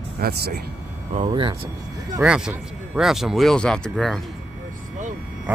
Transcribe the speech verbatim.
Let's see. Well, we're gonna have some. We're gonna have some. We're gonna have some wheels off the ground.